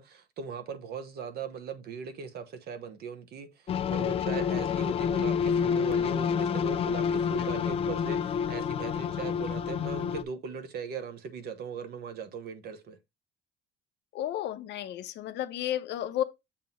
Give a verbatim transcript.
तो वहाँ पर बहुत ज़्यादा मतलब भीड़ के हिसाब से चाय बनती है उनकी। और वो चाय ऐसी होती है गुलाब के फूलों वाली, उनकी जैसे वो गुलाब के फूल डाल के ऊपर से ऐसी बेहतरीन चाय बनाते हैं, मैं उनके दो कुल्हड़ चाय के आराम से पी जाता हूँ अगर मैं वहाँ जाता हूँ विंटर्स में। ओह! नाइस मतलब ये अ, वो